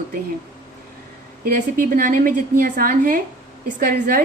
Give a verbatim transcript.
होते हैं। ये रेसिपी बनाने में जितनी आसान है, इसका रिजल्ट